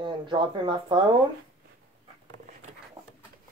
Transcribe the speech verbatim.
And dropping my phone.